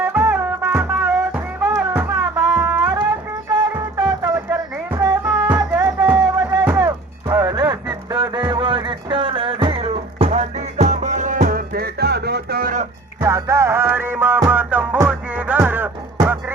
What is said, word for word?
शाकाहारी मामा तंबूची घर